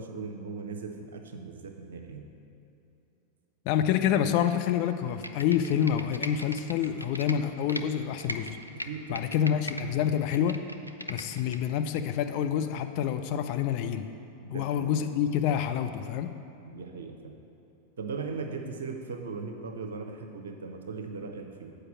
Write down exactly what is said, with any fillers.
اشكر ان هو نزل في الاكشن بالذات نهائيا. لا ما كده كده، بس هو عامة خلي بالك، هو في اي فيلم او اي مسلسل هو دايما اول جزء بيبقى احسن جزء. اكيد بعد كده ماشي الاجزاء بتبقى حلوه، بس مش بنفس كفاءه اول جزء حتى لو اتصرف عليه ملايين. ده هو اول حقيقي، جزء دي كده حلاوته، فاهم؟ دي حقيقة فعلا. طب بما انك جبت سيره فيلم ابراهيم الابيض وانا بحبه جدا، ما تقول لي كده رايك فيه.